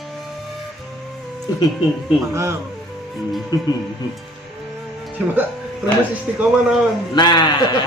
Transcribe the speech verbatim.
Paham. Cuma rumah istiqomah naon. Nah.